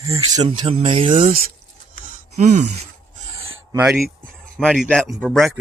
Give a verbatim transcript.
Here's some tomatoes. Hmm. Might eat, might eat that one for breakfast.